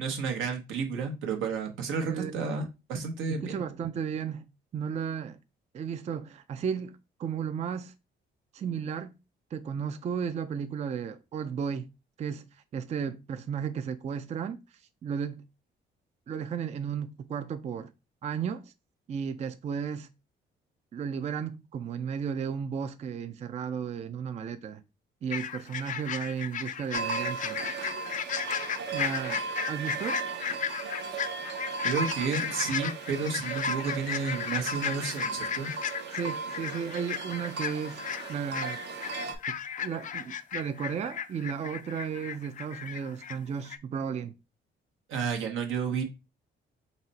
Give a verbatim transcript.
No es una gran película, pero para pasar el rato Se, está se bastante escucha bien. bastante bien. No la he visto. Así como lo más similar que conozco es la película de Old Boy, que es este personaje que secuestran, lo, de- lo dejan en, en un cuarto por años y después lo liberan como en medio de un bosque encerrado en una maleta y el personaje va en busca de venganza. ¿La has visto? Creo que sí, pero si no me equivoco tiene más de una versión, ¿cierto? Sí, sí, sí. Hay una que es la, la, la de Corea y la otra es de Estados Unidos con Josh Brolin. Ah, ya no, yo vi